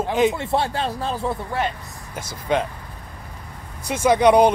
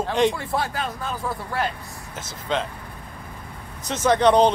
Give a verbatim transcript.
That was hey. twenty-five thousand dollars worth of racks. That's a fact. Since I got all